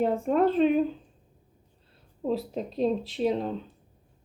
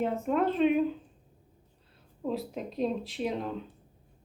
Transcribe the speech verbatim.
Я злажую ось таким чином.